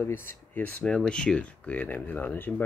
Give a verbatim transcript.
서비스 했으면 뭐 쉬어줄 거예요. 냄새 나는 신발.